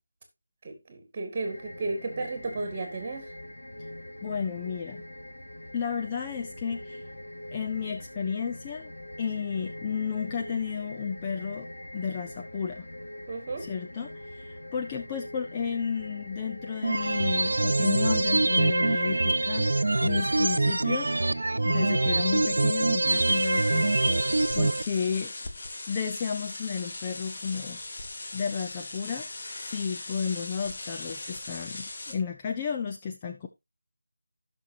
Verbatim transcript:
¿Qué, qué, qué- qué- qué- qué perrito podría tener? Bueno, mira, la verdad es que en mi experiencia eh, nunca he tenido un perro de raza pura, Ujú. ¿cierto? Porque pues por, en, dentro de mi opinión, dentro de mi ética y mis principios, desde que era muy pequeña siempre he pensado como que, ¿por qué deseamos tener un perro como de raza pura si podemos adoptar los que están en la calle o los que están